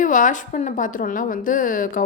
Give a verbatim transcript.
wash பண்ண பாத்திரம்லாம் வந்து